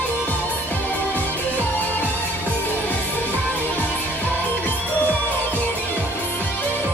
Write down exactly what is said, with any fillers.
(no speech)